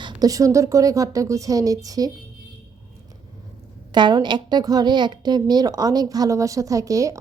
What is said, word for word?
তো সুন্দর করে ঘরটা গুছিয়ে নিচ্ছি, কারণ একটা ঘরে একটা মেয়ের অনেক ভালোবাসা থাকে।